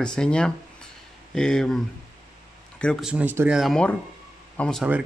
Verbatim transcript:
reseña. Eh, creo que es una historia de amor. Vamos a ver